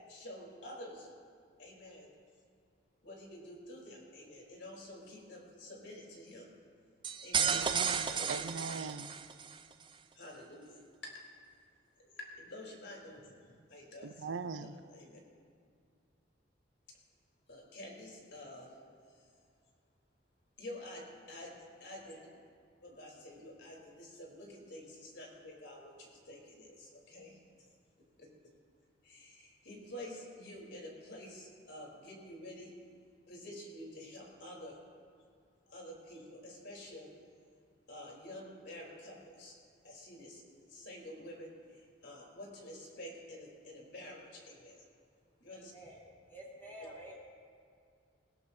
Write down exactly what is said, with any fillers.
and show others, amen, what he can do through them, amen, and also keep them submitted to him. Amen. Hallelujah. It blows your mind, right? Amen. Amen. Uh, Candace, uh, your idea, what God said, your idea, this is a look at things, it's not the way God wants you to think it is, okay? He placed you in a place of getting you ready, position you to help other other people, especially uh, young married couples. I see this, single women, uh, what to expect in a, in a marriage, amen. You understand? Yes, ma'am.